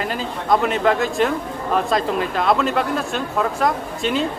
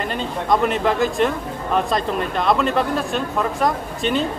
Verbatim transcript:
Ini apa nih bagai ceng cai tong nita apa nih bagai na ceng koreksa sini